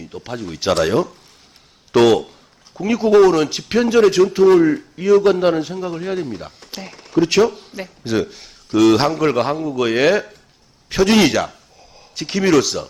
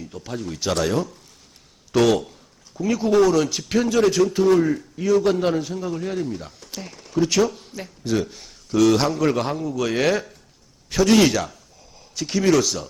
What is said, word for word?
높아지고 있잖아요. 또 국립국어원은 집현전의 전통을 이어간다는 생각을 해야 됩니다. 네. 그렇죠? 네. 그래서 그 한글과 한국어의 표준이자 지킴이로서